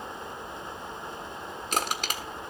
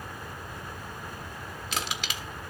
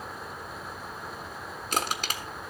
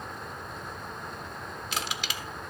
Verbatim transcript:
(no speech)